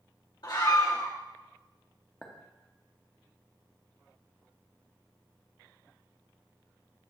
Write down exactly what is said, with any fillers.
(no speech)